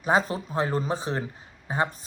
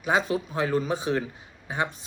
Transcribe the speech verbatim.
ล่าสุดหอยลุนเมื่อคืนนะครับ